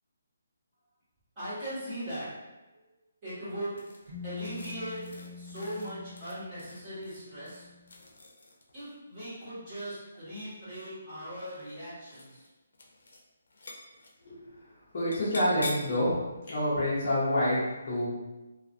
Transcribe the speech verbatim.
I can see that it would alleviate so much unnecessary stress if we could just reframe our reactions. So it's a challenge though. Our brains are wired to